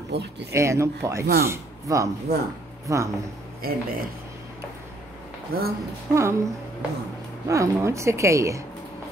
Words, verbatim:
Porta, é, não pode. Vamos. Vamos. Vamos. Vamos. É, Beth. Vamos? Vamos. Vamos. Vamos. Onde você quer ir?